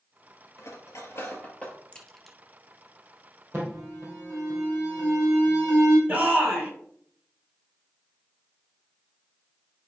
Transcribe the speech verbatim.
Die!